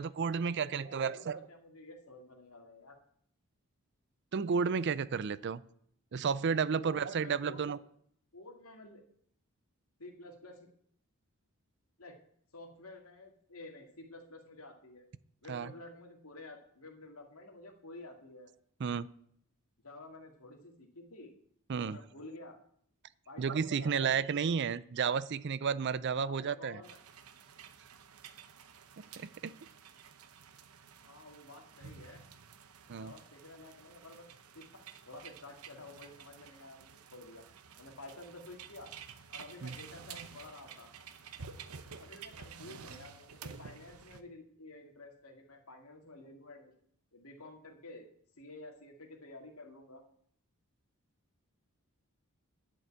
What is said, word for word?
तो कोड में क्या क्या लिखते हो, इस बात वेबसाइट? पे मुझे ये समझ में नहीं आ रहा है यार। तुम कोड में क्या क्या कर लेते हो, सॉफ्टवेयर डेवलप और कोड वेबसाइट में डेवलप दोनों? कोड में मैं C plus plus like software में ए नहीं सी प्लस प्लस मुझे आती है। वेब हाँ। डेवलपमेंट मुझे पूरे वेब डेवलपमेंट मुझे पूरी आती है। हम्म। जावा मैंने थोड़ी सी सीखी थी, फिर मैं हम्म। भूल गया। जो कि पाइथन तो सीखने मैंने लायक नहीं है, जावा सीखने के बाद मर जावा हो हाँ जाता है। बहुत हाँ वो बात सही है। हाँ। जावा सीखने लायक नहीं है, पर बस सीखा थोड़ा सा स्टार्ट किया था, वो वही समझ में नहीं आया तो छोड़ दिया। मैंने पाइथन पे स्विच किया। अभी मैं डेटा साइंस पढ़ रहा था। अभी मैं कंफ्यूज हूँ यार, मुझे फाइनेंस में भी इंटरेस्ट है कि मैं फाइनेंस में ले लूँ एंड बीकॉम करके सीए या सीएफए की तैयारी कर लूंगा।